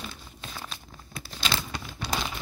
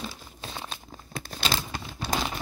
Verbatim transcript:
(no speech)